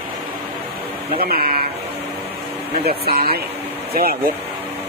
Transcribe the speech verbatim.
แล้วก็มามันจะซ้ายใช่ป่ะวุฒิ